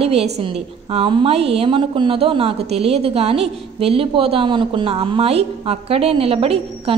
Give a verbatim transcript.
వేసింది. ఆ అమ్మాయి ఏమనుకున్నదో నాకు తెలియదు కానీ వెళ్ళిపోదామనుకున్న అమ్మాయి అక్కడే నిలబడి